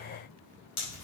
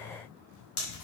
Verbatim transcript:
(no speech)